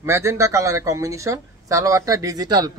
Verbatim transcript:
magenta কালারের combination, সালোয়ারটা digital